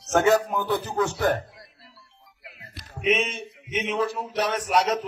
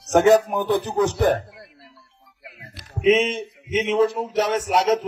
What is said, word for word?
सगळ्यात महत्वाची गोष्ट आहे की ही निवडणूक ज्यावेळेस लागत